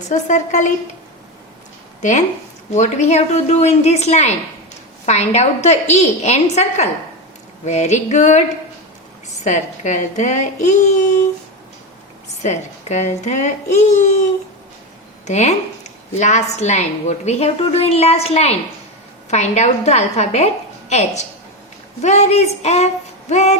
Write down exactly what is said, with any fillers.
So circle it. Then what we have to do in this line? Find out the E and circle. Very good. Circle the E. Circle the E. Then last line. What we have to do in last line? Find out the alphabet H. Where is F? Where